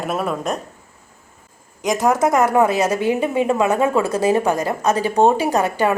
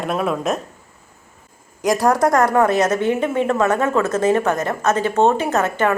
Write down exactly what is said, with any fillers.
കാരണങ്ങളുണ്ട്. യഥാർത്ഥ കാരണം അറിയാതെ വീണ്ടും വീണ്ടും വളങ്ങൾ കൊടുക്കുന്നതിന് പകരം അതിൻ്റെ പോട്ടിംഗ് കറക്റ്റാണോ